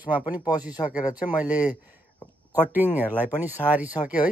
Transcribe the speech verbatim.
यसमा पनि पसिसकेर चाहिँ मैले कटिङहरुलाई पनि सारिसके है।